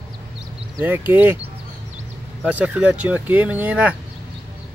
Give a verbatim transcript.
Vem aqui. Olha seu filhotinho aqui, menina.